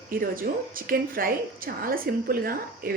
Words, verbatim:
ఈరోజు chicken fry చాలా సింపుల్గా ఏ